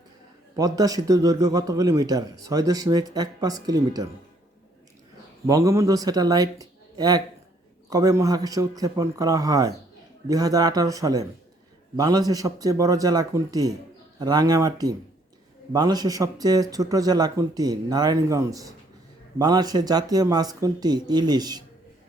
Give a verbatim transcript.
পদ্মা সেতুর দৈর্ঘ্য কত কিলোমিটার? ছয় দশমিক এক পাঁচ কিলোমিটার। বঙ্গবন্ধু স্যাটেলাইট এক কবে মহাকাশে উৎক্ষেপণ করা হয়? দুই হাজার আঠারো সালে। বাংলাদেশের সবচেয়ে বড় জেলা কোনটি? রাঙ্গামাটি। বাংলাদেশের সবচেয়ে ছোট জেলা কোনটি? নারায়ণগঞ্জ। বাংলাদেশের জাতীয় মাছ কোনটি? ইলিশ।